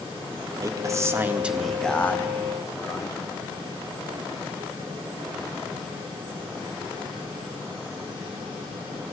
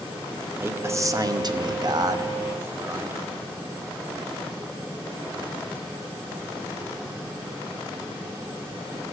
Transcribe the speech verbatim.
like assigned to me, God.